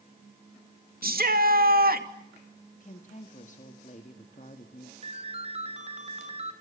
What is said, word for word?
Shit! Cantankerous old lady regarded me.